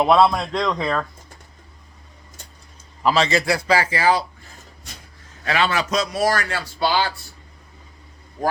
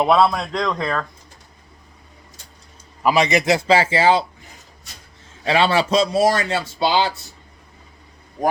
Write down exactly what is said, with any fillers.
What I'm going to do here, I'm going to get this back out, and I'm going to put more in them spots